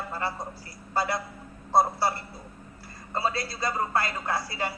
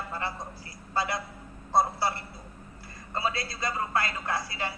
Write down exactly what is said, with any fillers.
para korupsi pada koruptor itu. Kemudian juga berupa edukasi dan